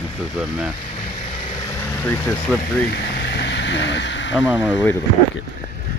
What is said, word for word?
This is a mess. Streets are slippery. Anyways, I'm on my way to the market.